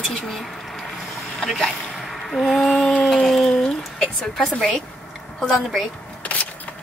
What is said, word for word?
Teach me how to drive. Okay. Okay, so we press the brake, hold down the brake,